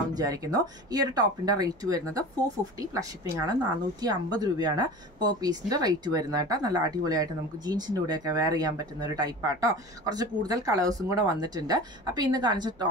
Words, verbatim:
വിചാരിക്കുന്നു. ഈ ഒരു ടോപ്പിന്റെ റേറ്റ് വരുന്നത് ഫോർ ഫിഫ്റ്റി പ്ലസ് ഷിപ്പിംഗ് ആണ്. നാനൂറ്റി അമ്പത് രൂപയാണ് പെർ പീസിന്റെ റേറ്റ് വരുന്നത് കേട്ടോ. നല്ല അടിപൊളിയായിട്ട് നമുക്ക് ജീൻസിന്റെ കൂടെയൊക്കെ വെയർ ചെയ്യാൻ പറ്റുന്ന ഒരു ടൈപ്പ് ആട്ടോ. കുറച്ച് കൂടുതൽ കളേഴ്സും കൂടെ വന്നിട്ടുണ്ട്. അപ്പൊ ഇന്ന് കാണിച്ച